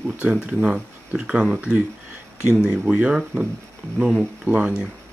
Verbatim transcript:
У центрі на трикутному тлі кінний вояк на одному плані.